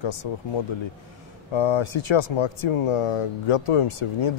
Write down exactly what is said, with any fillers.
кассовых модулей. Сейчас мы активно готовимся внедрить